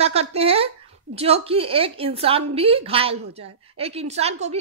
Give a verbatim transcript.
करते हैं जो कि एक इंसान भी घायल हो जाए, एक इंसान को भी